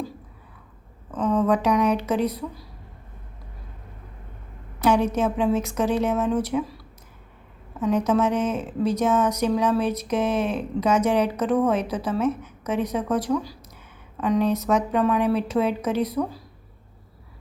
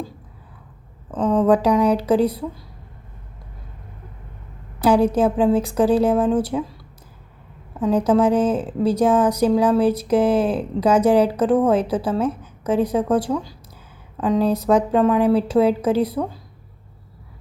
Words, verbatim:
વટાણા એડ કરીશું। આ રીતે આપણે મિક્સ કરી લેવાનું છે। અને તમારે બીજા શિમલા મિર્ચ કે ગાજર એડ કરવું હોય તો તમે કરી શકો છો। અને સ્વાદ પ્રમાણે મીઠું એડ કરીશું।